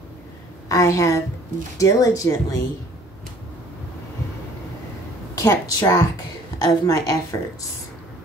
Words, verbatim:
I have diligently kept track of my efforts.